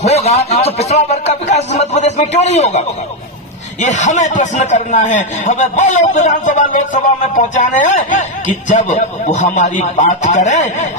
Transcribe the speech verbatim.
होगा तो पिछड़ा वर्ग का विकास मध्य प्रदेश में क्यों नहीं होगा? ये हमें प्रश्न करना है, हमें वो लोग विधानसभा लोकसभा में पहुंचाने हैं कि जब वो हमारी बात करें